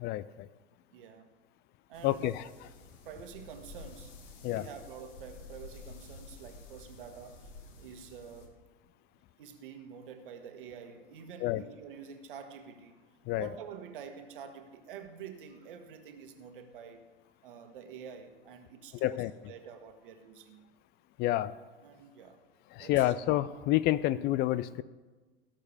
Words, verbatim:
Right, right. Yeah. And Okay. privacy concerns. We Yeah. have a lot of pri- privacy concerns, like personal data is uh, is being noted by the A I. Even Right. if you are using ChatGPT, Right. whatever we type in ChatGPT, everything everything is noted by uh, the A I, and it stores the Definitely. data what we are using. Yeah. And yeah, Yeah. that's So we can conclude our discussion.